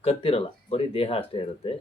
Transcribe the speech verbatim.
ಕತ್ತಿರಲ್ಲ, ಬರೀ ದೇಹ ಅಷ್ಟೇ ಇರುತ್ತೆ.